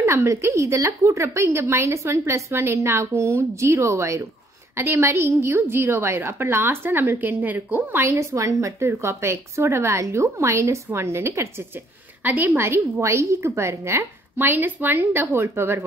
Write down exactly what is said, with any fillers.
நம்மளுக்கு இதெல்லாம் கூட்டுறப்ப இங்க மைனஸ் ஒன் பிளஸ் ஒன் என்ன ஆகும், ஜீரோவாயிரும். அதே மாதிரி இங்கேயும் ஜீரோவாயிரும். அப்ப லாஸ்டா நம்மளுக்கு என்ன இருக்கும், மைனஸ் ஒன் மட்டும் இருக்கும். அப்ப எக்ஸோட வேல்யூ மைனஸ் ஒன்னு கிடைச்சிச்சு. அதே மாதிரி ஒய்க்கு பாருங்க, minus one the whole power